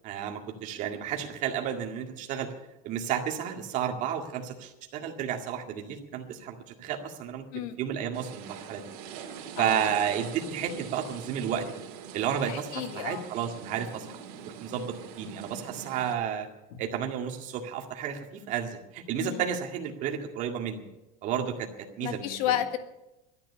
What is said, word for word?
أنا ما كنتش يعني ما حدش يتخيّل أبدًا إن أنت تشتغل من الساعة تسعة للساعة أربعة وخمسة تشتغل، ترجع الساعة واحدة بالليل تنام تصحى، ما كنتش أتخيّل أصلًا إن أنا ممكن في إمم. يوم من الأيام أوصل للمرحلة دي. آه. فادّتني حتّة بقى تنظيم الوقت، اللي هو أنا بقيت أصحى احكِ في لي، ميعاد آه. خلاص أنا عارف أصحى، رُحت مضبّط روتيني، أنا باصحى الساعة آآ تمانية ونُص الصبح أفطر حاجة خفيفة أنزل. الميزة إمم. التانية صحيح إن الكلية دي كانت قريّبة منّي، فبرضه كانت كانت ما ميزة فيش بالنسبة لي. وقت